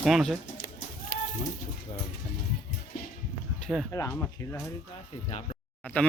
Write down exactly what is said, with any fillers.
કોણ છે? તમે